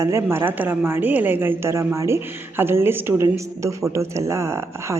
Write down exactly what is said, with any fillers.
ಅಂದರೆ ಮರ ಥರ ಮಾಡಿ ಎಲೆಗಳ ಥರ ಮಾಡಿ ಅದರಲ್ಲಿ ಸ್ಟೂಡೆಂಟ್ಸ್ದು ಫೋಟೋಸ್ ಎಲ್ಲ ಹಾಕಿ